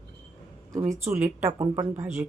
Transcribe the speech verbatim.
तुम्ही चुलीत टाकून पण भाजी